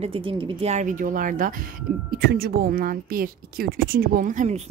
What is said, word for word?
Dediğim gibi diğer videolarda üçüncü boğumdan bir, iki, üç, üçüncü boğumun hemen üstüne